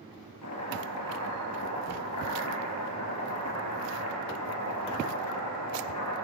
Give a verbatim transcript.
(no speech)